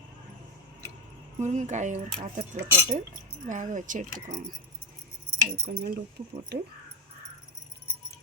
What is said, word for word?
முருங்கைக்காயை ஒரு பாத்திரத்தில் போட்டு வேக வச்சு எடுத்துக்கோங்க. அது கொஞ்சோண்டு உப்பு போட்டு